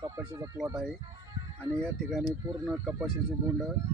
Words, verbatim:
कपाशीचा plot आहे आणि या ठिकाणी पूर्ण कपाशीची बोंड